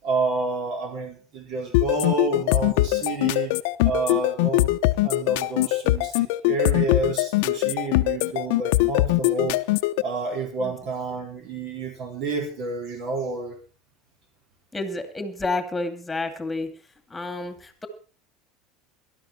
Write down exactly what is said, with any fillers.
Uh, I mean, to just go around the city, uh, go and know those touristic areas to see if you feel like comfortable. Uh, if one time you, you can live there, you know, or It's exactly, exactly. Um, but